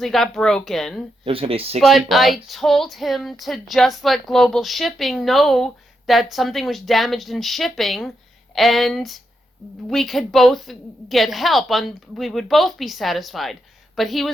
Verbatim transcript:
got broken. It was going to be sixty but bucks. I told him to just let Global Shipping know that something was damaged in shipping, and we could both get help. On we would both be satisfied. But he was